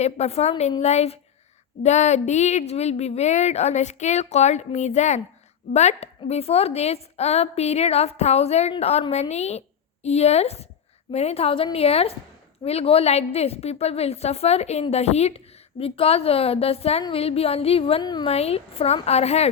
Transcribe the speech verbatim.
performed in life, the deeds will be weighed on a scale called Mizan. But before this, a period of thousand or many years, many thousand years will go like this. People will suffer in the heat because uh, the sun will be only one mile from our head.